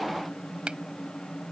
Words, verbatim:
(no speech)